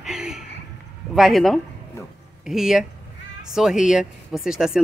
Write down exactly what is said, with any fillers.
Vai rir não? Não. Ria. Sorria. Você está sendo